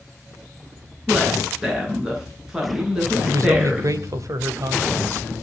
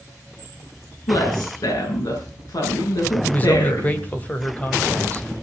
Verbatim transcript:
I understand, but I'm so only grateful for her confidence.